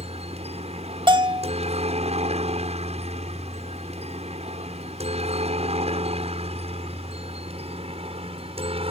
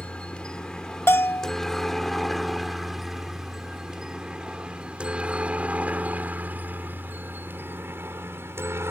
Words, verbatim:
(no speech)